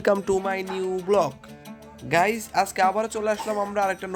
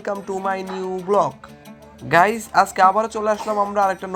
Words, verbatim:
Welcome to my new blog guys. আজকে আবারও চলে আসলাম আমরা আরেকটা